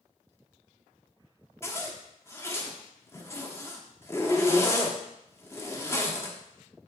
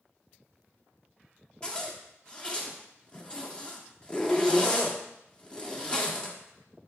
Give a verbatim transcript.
(no speech)